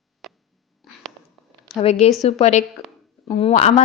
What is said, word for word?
હવે ગેસ ઉપર એક હું આમાં